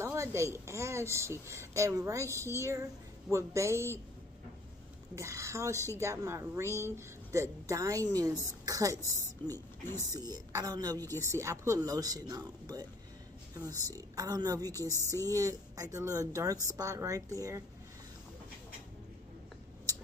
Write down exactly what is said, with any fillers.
thought they ashy. And right here where Babe, how she got my ring, the diamonds cuts me. You see it. I don't know if you can see. I put lotion on, but let me see. I don't know if you can see it. Like the little dark spot right there.